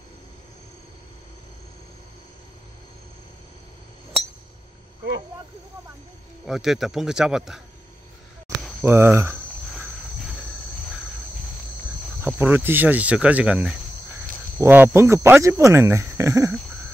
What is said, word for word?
어, 됐다. 벙커 잡았다. 와, 앞으로 티샷이 저까지 갔네. 와, 벙커 빠질 뻔했네.